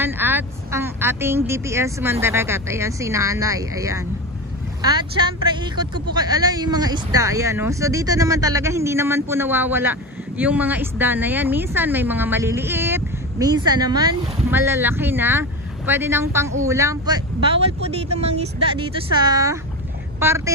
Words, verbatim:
At ang ating D P S Mandaragat, ayan si nanay, ayan. At syempre ikot ko po kayo, ala yung mga isda, ayan no. So dito naman talaga hindi naman po nawawala yung mga isda na yan. Minsan may mga maliliit, minsan naman malalaki na, pwede nang pang ulam. Bawal po dito mga isda dito sa parte